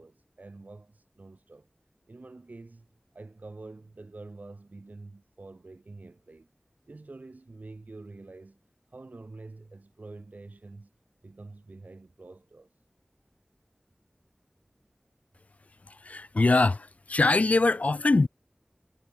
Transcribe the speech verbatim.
and works non-stop. In one case I covered, the girl was beaten for breaking a plate. These stories make you realize how normalized exploitations becomes behind closed doors. Yeah, child labor often